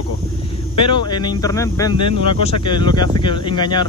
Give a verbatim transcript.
Pero en internet venden una cosa que es lo que hace que engañar